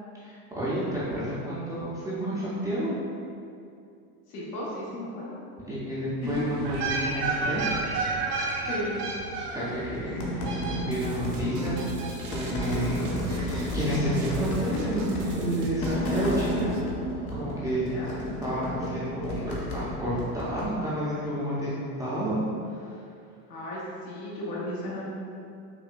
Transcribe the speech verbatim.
Oye, ¿te acuerdas cuando fuimos a Santiago Sí, po, sí, sí, me acuerdo. y que después nos volvimos a meter? Sí. Cacha que vi una noticia que, que en ese mismo hotel, el de Santiago, Chile, como que estaban haciendo como que lo están cortando, están haciendo como atentado. Ay, sí, yo igual vi esa nota.